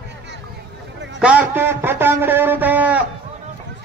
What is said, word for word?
कार्तिक फटांगडे विरुद्ध